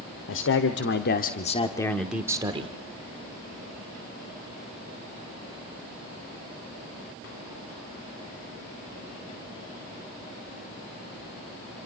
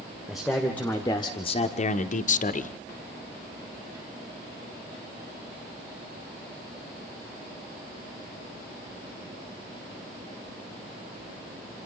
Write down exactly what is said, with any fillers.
I staggered to my desk and sat there in a deep study.